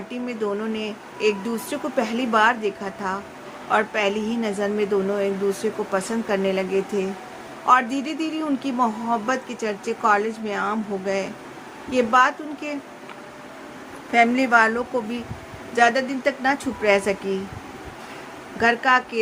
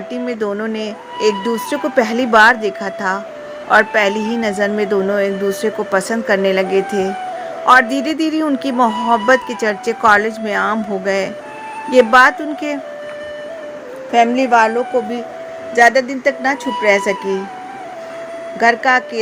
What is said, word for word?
Party में दोनों ने एक दूसरे को पहली बार देखा था और पहली ही नज़र में दोनों एक दूसरे को पसंद करने लगे थे और धीरे धीरे उनकी मोहब्बत के चर्चे कॉलेज में आम हो गए। ये बात उनके फैमिली वालों को भी ज़्यादा दिन तक ना छुप रह सकी। घर का